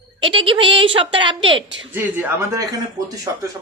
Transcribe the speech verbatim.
এটা কি ভাইয়া এই সপ্তাহের আপডেট? জি জি, আমাদের এখানে প্রতি সপ্তাহে